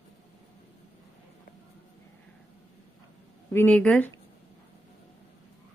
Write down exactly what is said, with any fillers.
vinegar,